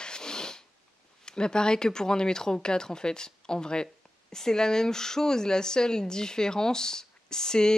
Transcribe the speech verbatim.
Bah pareil que pour en aimer trois ou quatre en fait, en vrai. C'est la même chose, la seule différence, c'est